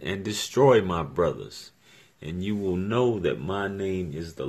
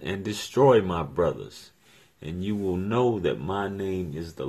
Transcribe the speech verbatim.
and destroy my brothers, and you will know that my name is the